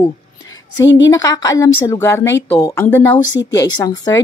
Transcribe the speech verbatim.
Sa hindi nakakaalam sa lugar na ito, ang Danau City ay isang third